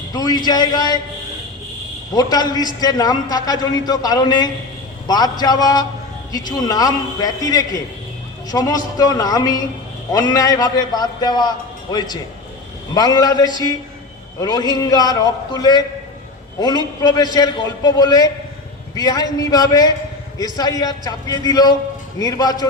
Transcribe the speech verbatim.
দুই জায়গায় ভোটার লিস্টে নাম থাকাজনিত কারণে বাদ যাওয়া কিছু নাম ব্যতি রেখে সমস্ত নামই অন্যায়ভাবে বাদ দেওয়া হয়েছে। বাংলাদেশি রোহিঙ্গা রব তুলে অনুপ্রবেশের গল্প বলে বেআইনিভাবে এসআইআর চাপিয়ে দিল নির্বাচন